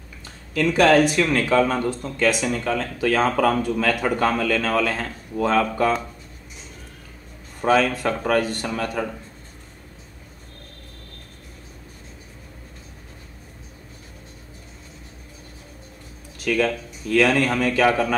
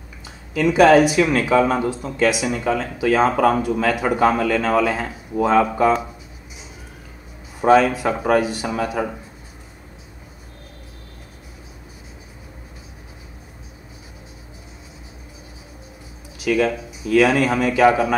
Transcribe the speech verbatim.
इनका एलसीएम निकालना दोस्तों कैसे निकालें, तो यहाँ पर हम जो मेथड काम में लेने वाले हैं वो है आपका प्राइम फैक्टराइजेशन मेथड। ठीक है, यानी हमें क्या करना